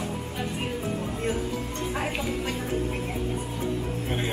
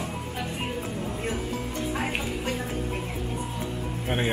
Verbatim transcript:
Ano yan?